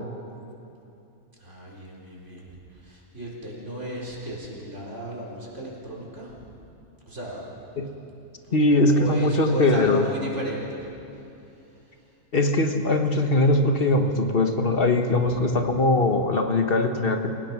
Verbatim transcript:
Ah, bien, bien, bien. ¿Y el techno es que es similar a la música electrónica? O sea, Sí, es que o son es, muchos o es algo géneros. muy diferente. Es que es- hay muchos géneros porque, digamos, tú puedes conocer, ahí, digamos, que está como la música electrónica